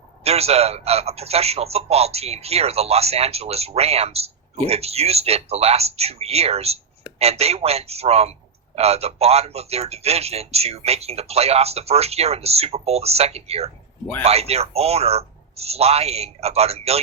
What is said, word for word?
There's a, a professional football team here, the Los Angeles Rams, who yeah. have used it the last two years, and they went from uh, the bottom of their division to making the playoffs the first year and the Super Bowl the second year wow. by their owner flying about a million